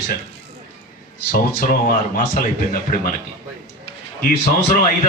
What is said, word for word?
సంవత్సరం ఆరు మాసాలు అయిపోయింది అప్పుడే మనకి ఈ సంవత్సరం ఐదు